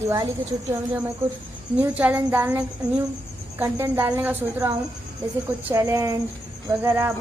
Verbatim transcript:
दिवाली की छुट्टियों में जो मैं कुछ न्यू चैलेंज डालने न्यू कंटेंट डालने का सोच रहा हूँ, जैसे कुछ चैलेंज वगैरह